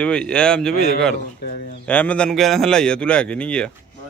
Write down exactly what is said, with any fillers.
भाई ए हम जो भाई घर ए मैं तेन कह रहा लै तू लैके नहीं गया।